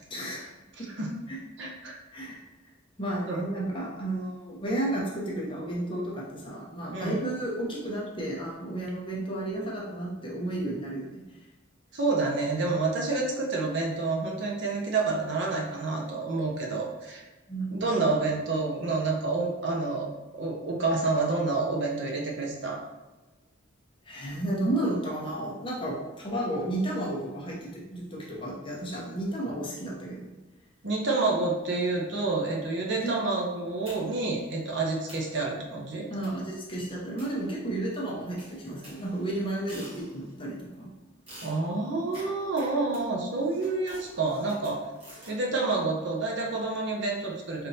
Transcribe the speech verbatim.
まあ、あと、なんか、あの、親が作ってくれたお弁当とかってさ、まあ、だいぶ大きくなって、あの、親のお弁当ありがたかったなって思えるようになるよね。そうだね。でも私が作ってるお弁当は本当に手抜きだからならないかなとは思うけど、どんなお弁当の、なんかお、あの、お、お母さんはどんなお弁当入れてくれてた？えー、どんなのだったかな。なんか、卵、煮卵とか入ってる時とかあって、私、あの、煮卵好きだったけどね。煮卵っていうと、えっと、ゆで卵に、えっと、味付けしてあるって感じ？あの、味付けしてあったり、まあでも結構ゆで卵入ってた気がする。なんか上にマヨネーズが結構乗ったりとか。ああ、そういうやつか。なんか、ゆで卵と、だいたい子供に弁当作ると